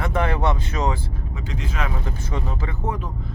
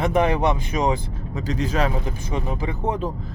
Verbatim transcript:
Гадаю вам, що ось ми під'їжджаємо до пішохідного переходу.